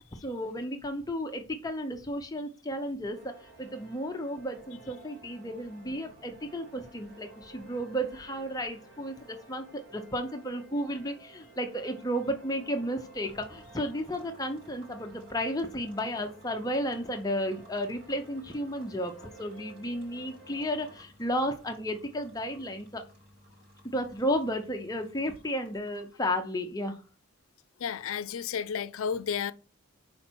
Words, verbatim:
So when we come to ethical and social challenges, uh, with more robots in society, there will be a ethical questions like should robots have rights? Who is respons- responsible? Who will be like if robot make a mistake? Uh, So these are the concerns about the privacy, bias, surveillance, and uh, uh, replacing human jobs. So we, we need clear laws and ethical guidelines uh, towards robots, uh, safety and uh, fairly. Yeah. Yeah, as you said, like how they are